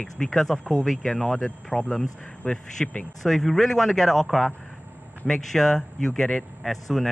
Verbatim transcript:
because of COVID and all the problems with shipping. So if you really want to get an okra, make sure you get it as soon as